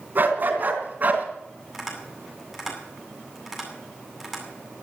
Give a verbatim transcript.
(no speech)